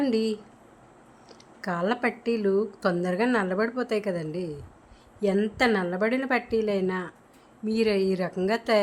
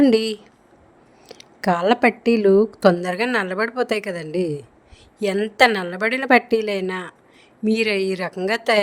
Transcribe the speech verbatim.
అండి కాళ్ళ పట్టీలు తొందరగా నల్లబడిపోతాయి కదండి. ఎంత నల్లబడిన పట్టీలైనా మీరు ఈ రకంగా తయారు